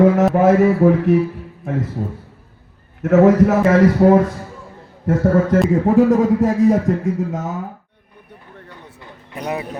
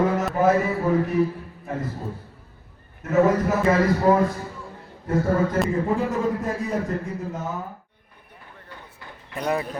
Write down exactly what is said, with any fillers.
বাইরে goal kick Ali sports, যেটা বলছিলাম আলী স্পোর্টস চেষ্টা করছে প্রচন্ড গতিতে এগিয়ে যাচ্ছেন কিন্তু না খেলা